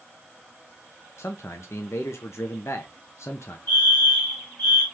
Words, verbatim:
Sometimes the invaders were driven back, sometimes